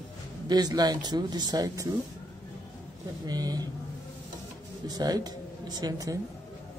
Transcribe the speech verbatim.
baseline too, this side too. Let me this side, the same thing.